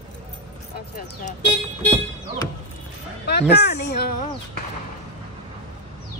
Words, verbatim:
अच्छा अच्छा पता नहीं। हाँ